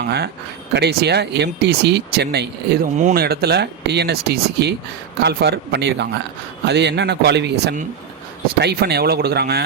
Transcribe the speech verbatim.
கடைசியாக எம்டிசி சென்னை இது மூணு இடத்துல டிஎன்எஸ்டிசிக்கு கால் ஃபார் பண்ணியிருக்காங்க. அது என்னென்ன குவாலிஃபிகேஷன், ஸ்டைஃபன் எவ்வளோ கொடுக்குறாங்க,